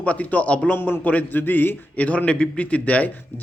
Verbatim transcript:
পক্ষপাতিত্ব অবলম্বন করে যদি এ ধরনের বিবৃতি দেয়